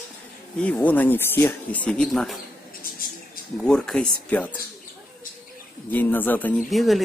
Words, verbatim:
И вон они все, если видно, горкой спят. День назад они бегали.